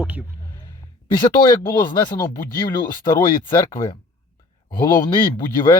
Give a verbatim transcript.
років. Після того, як було знесено будівлю старої церкви, головний будівельний